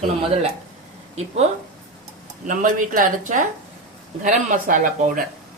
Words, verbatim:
முதல்ல இப்போ நம்ம வீட்டில் அரைச்ச கரம் மசாலா பவுடர்